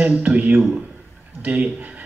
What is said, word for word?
sent to you the